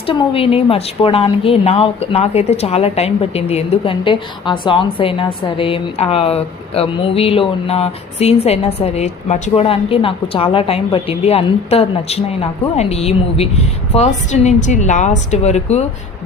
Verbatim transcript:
First మూవీని మర్చిపోవడానికి నా నాకైతే చాలా టైం పట్టింది. ఎందుకంటే ఆ సాంగ్స్ అయినా సరే, ఆ మూవీలో ఉన్న సీన్స్ అయినా సరే మర్చిపోవడానికి నాకు చాలా టైం పట్టింది. అంత నచ్చినాయి నాకు. అండ్ ఈ మూవీ ఫస్ట్ నుంచి లాస్ట్ వరకు